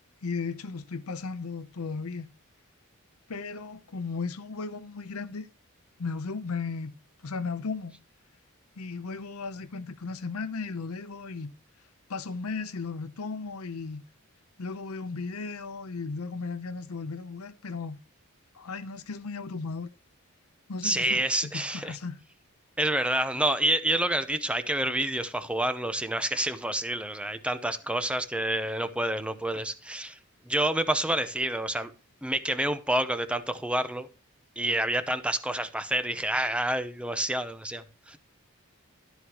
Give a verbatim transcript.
y de hecho lo estoy pasando todavía. Pero como es un juego muy grande, me, me, o sea, me abrumo. Y juego, haz de cuenta que una semana y lo dejo y pasa un mes y lo retomo y luego veo un video y luego me dan ganas de volver a jugar, pero ay no, es que es muy abrumador. No sé sí, si es... es verdad, no, y, y es lo que has dicho, hay que ver vídeos para jugarlo, si no es que es imposible, o sea, hay tantas cosas que no puedes, no puedes. Yo me pasó parecido, o sea, me quemé un poco de tanto jugarlo y había tantas cosas para hacer y dije, ay, ay, demasiado, demasiado.